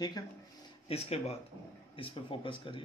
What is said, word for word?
ठीक है, इसके बाद इस पे फोकस करिए।